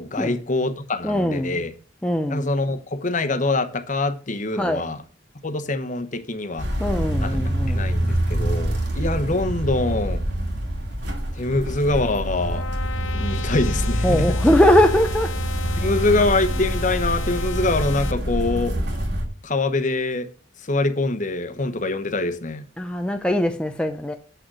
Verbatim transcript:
外うん、交とかなのでうん、で、うん、なんかその国内がどうだったかっていうのはい。は、ほど専門的にはうん、うあの見てん、ないんですけど、いや、ロンドン、テムズ川見たいですうん。おね。う。テムズ川行ってみたいな。テムズ川のなんかこう、川辺で座り込んで本とか読んでたいですね。ああ、なんかいいですね、そういうのね。